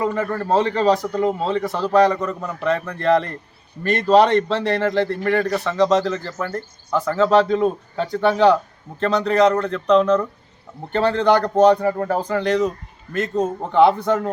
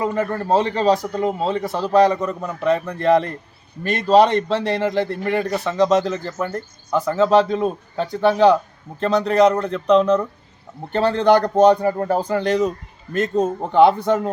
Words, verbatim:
ఉన్నటువంటి మౌలిక వసతులు మౌలిక సదుపాయాల కొరకు మనం ప్రయత్నం చేయాలి. మీ ద్వారా ఇబ్బంది అయినట్లయితే ఇమ్మీడియట్గా సంఘ బాధ్యులకు చెప్పండి. ఆ సంఘ బాధ్యులు ఖచ్చితంగా ముఖ్యమంత్రి గారు కూడా చెప్తా ఉన్నారు, ముఖ్యమంత్రి దాకా పోవాల్సినటువంటి అవసరం లేదు. మీకు ఒక ఆఫీసర్ను